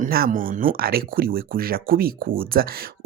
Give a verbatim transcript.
nta muntu arekuriwe kuja kubikuza